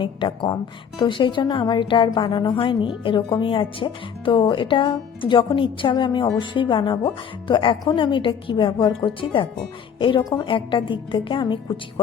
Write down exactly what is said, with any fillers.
অনেকটা কম, তো সেই জন্য আমার এটা আর বানানো হয়নি, এরকমই আছে। তো এটা যখন ইচ্ছা হবে আমি অবশ্যই বানাবো। তো এখন আমি এটা কি ব্যবহার করছি দেখো, এইরকম একটা দিক থেকে আমি কুচি